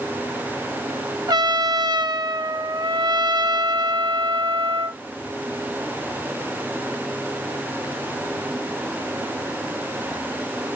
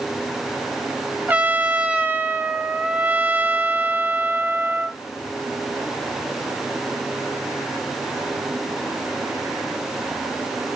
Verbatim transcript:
(no speech)